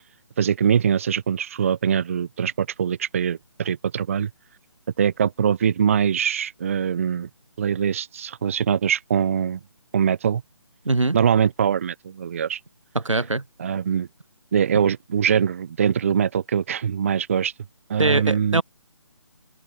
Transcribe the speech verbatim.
a fazer caminho, ou seja, quando estou a apanhar transportes públicos para ir para, ir para o trabalho, até acabo por ouvir mais um, playlists relacionadas com, com metal, uhum. normalmente power metal, aliás. Ok, ok. Um, é é o, o género dentro do metal que eu mais gosto. Um, é, é,